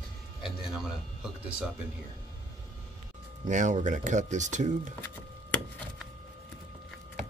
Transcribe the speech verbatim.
and then I'm going to hook this up in here. Now we're going to cut this tube.